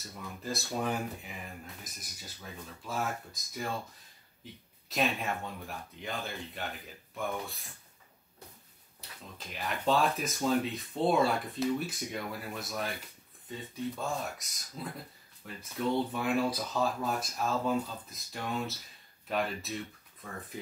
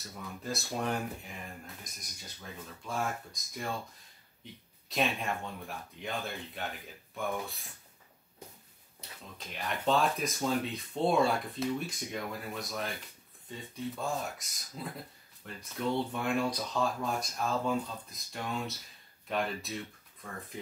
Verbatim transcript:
on this one, and I guess this is just regular black, but still, you can't have one without the other. You got to get both. Okay, I bought this one before, like a few weeks ago, when it was like fifty bucks. But it's gold vinyl. It's a Hot Rocks album of the Stones. Got a dupe for fifty.